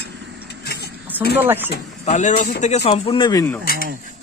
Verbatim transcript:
সুন্দর লাগছে, তালের রসের থেকে সম্পূর্ণ ভিন্ন। হ্যাঁ।